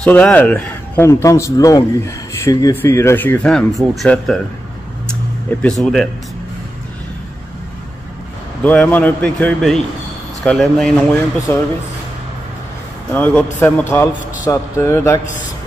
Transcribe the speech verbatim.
Så där, Pontans vlogg tjugofyra tjugofem fortsätter. Episod ett. Då är man uppe i Köjberi. Ska lämna in hojen på service. Den har ju gått fem och ett halvt, så att det är dags.